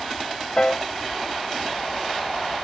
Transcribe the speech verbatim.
(no speech)